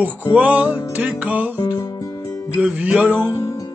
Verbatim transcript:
Pourquoi tes cordes de violon